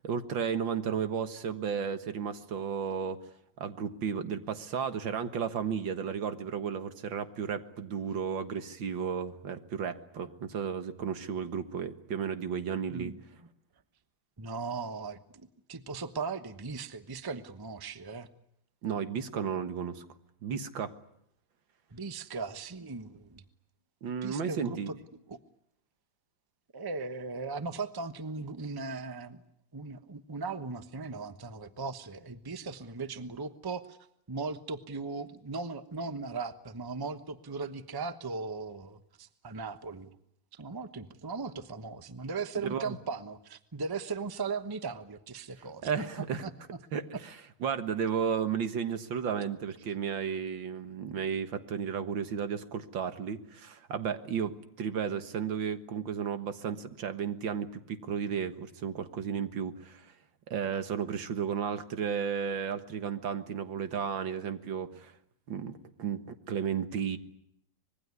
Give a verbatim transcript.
Oltre ai novantanove posti, vabbè, sei rimasto a gruppi del passato, c'era anche la famiglia, te la ricordi, però quella forse era più rap duro, aggressivo, era più rap. Non so se conosci quel gruppo che più o meno è di quegli anni lì. Mm, no, ti posso parlare dei Visca, i Visca li conosci, eh? No, i Bisca non li conosco. Bisca? Visca, sì, Mm, mai Visca è un gruppo. sentiti? Eh, hanno fatto anche un, un, eh, un- un album assieme ai novantanove Posse e i Bisca sono invece un gruppo molto più, non, non rap, ma molto più radicato a Napoli. Sono molto, sono molto famosi, ma deve essere un Devo- campano, deve essere un salernitano a dirti queste cose. Eh, Guarda, devo, me li segno assolutamente perché mi hai, mi hai fatto venire la curiosità di ascoltarli. Vabbè, io ti ripeto, essendo che comunque sono abbastanza, cioè venti anni più piccolo di te, forse un qualcosina in più, eh, sono cresciuto con altre, altri cantanti napoletani, ad esempio mm, mm, Clementino.